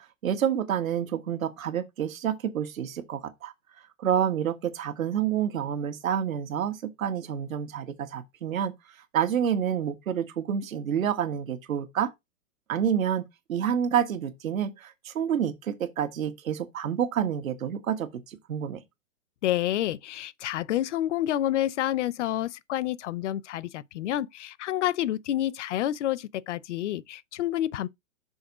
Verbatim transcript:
예전보다는 조금 더 가볍게 시작해 볼 수 있을 것 같아. 그럼 이렇게 작은 성공 경험을 쌓으면서 습관이 점점 자리가 잡히면 나중에는 목표를 조금씩 늘려가는 게 좋을까? 아니면 이 한 가지 루틴을 충분히 익힐 때까지 계속 반복하는 게 더 효과적일지 궁금해. 네, 작은 성공 경험을 쌓으면서 습관이 점점 자리 잡히면 한 가지 루틴이 자연스러워질 때까지 충분히